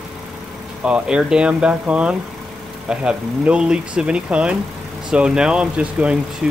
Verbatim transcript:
uh, air dam back on. I have no leaks of any kind. So now I'm just going to